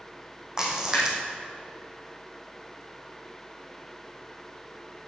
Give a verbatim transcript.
(no speech)